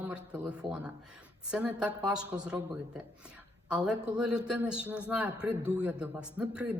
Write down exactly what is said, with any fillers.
номер телефона. Це не так важко зробити. Але коли людина ще не знає, прийду я до вас, не прийду.